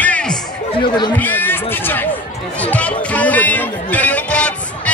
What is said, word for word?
Please, stop carrying the yogurt